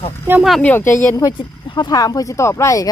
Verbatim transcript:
ย่อมห้ามมีดอกใจเย็นเพื่อเขาถามเพื่อจะตอบไรกัน